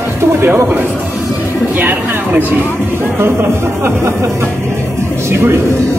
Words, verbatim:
一声でやばくないですか？やるなこれし渋い。